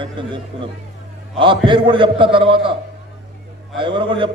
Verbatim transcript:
చేసుకున్నాం. ఆ పేరు కూడా చెప్తా తర్వాత, ఎవరు కూడా చెప్తా.